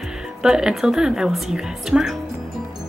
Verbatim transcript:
But until then, I will see you guys tomorrow.